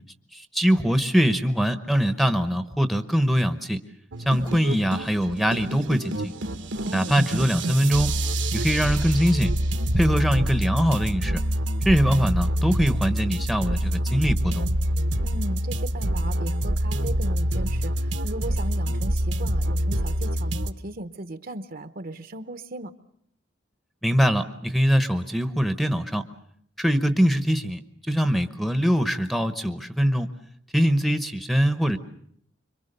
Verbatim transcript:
激活血液循环，让你的大脑呢获得更多氧气，像困意啊，还有压力都会减轻。哪怕只做两三分钟，也可以让人更清醒。配合上一个良好的饮食，这些方法呢都可以缓解你下午的这个精力波动。嗯，这些办法比喝咖啡更容易坚持。那如果想养成习惯啊，有什么小技巧能够提醒自己站起来或者是深呼吸吗？明白了，你可以在手机或者电脑上设一个定时提醒，就像每隔六十到九十分钟提醒自己起身或者